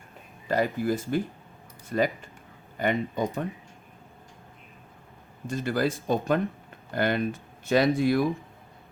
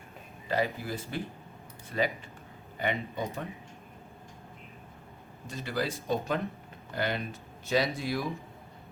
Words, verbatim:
type U S B, select and open this device, open and change your